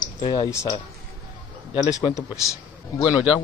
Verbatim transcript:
Entonces ahí está. Ya les cuento pues. Bueno, ya